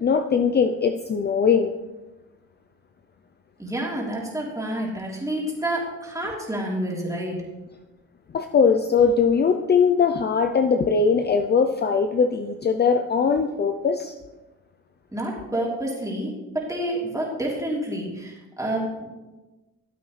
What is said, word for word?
Not thinking, it's knowing. Yeah, that's the fact. Actually, it's the heart's language, right? Of course, so do you think the heart and the brain ever fight with each other on purpose? Not purposely, but they work differently. Uh,